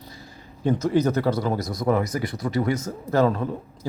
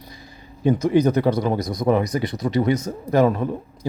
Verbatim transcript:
কিন্তু এই জাতীয় কার্যক্রম কিছু কিছু করা হয়েছে, কি সূত্রটিও হয়েছে। কারণ হলো